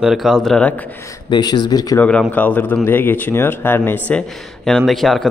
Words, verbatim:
kaldırarak beş yüz bir kilogram kaldırdım diye geçiniyor. Her neyse. Yanındaki arkadaş